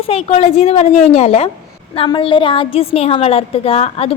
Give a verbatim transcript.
psychology എന്ന് പറഞ്ഞു കഴിഞ്ഞാൽ നമ്മളുടെ രാജ്യസ്നേഹം വളർത്തുക, അത്